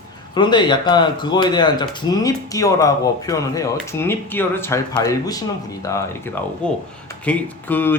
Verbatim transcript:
그런데 약간 그거에 대한 중립기어라고 표현을 해요. 중립기어를 잘 밟으시는 분이다 이렇게 나오고 그